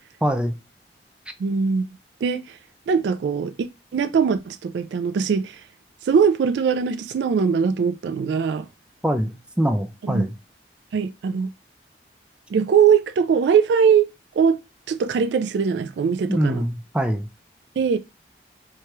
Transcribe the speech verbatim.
はい。うん、で、なんかこう、い田舎町とか行って、あの、私、すごいポルトガルの人素直なんだなと思ったのが、はい。素直。あの、はい。はい、あの、旅行行くとこう Wi-Fi をちょっと借りたりするじゃないですか、お店とかの。うん。はい。で、